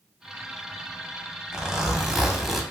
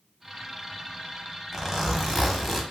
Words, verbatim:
(no speech)